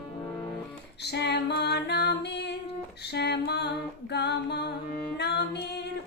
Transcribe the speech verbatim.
শ্যামা নামের শ্যামা গামা নামের